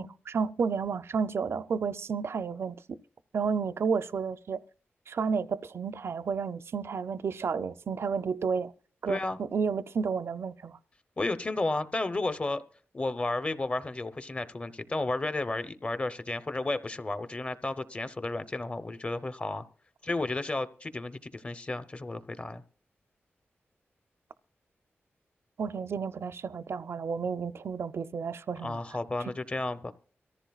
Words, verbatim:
上互联网上久了，会不会心态有问题？然后你跟我说的是刷哪个平台会让你心态问题少一点，心态问题多一点？哥，对啊，你你有没有听懂我在问什么？我有听懂啊。但如果说我玩微博玩很久，我会心态出问题，但我玩 Reddit 玩一玩一段时间，或者我也不是玩，我只用来当做检索的软件的话，我就觉得会好啊。所以我觉得是要具体问题具体分析啊，这是我的回答呀。我觉得今天不太适合讲话了，我们已经听不懂彼此在说什么啊，了。好吧，那就这样吧。